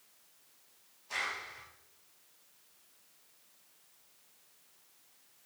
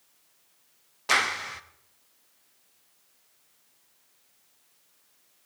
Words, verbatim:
(no speech)